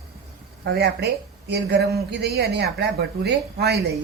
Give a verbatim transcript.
હવે આપણે તેલ ગરમ મૂકી દઈએ અને આપણા ભટુરે વણી લઈએ।